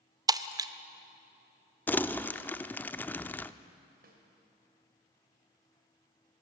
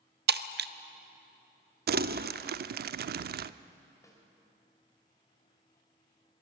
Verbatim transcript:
(no speech)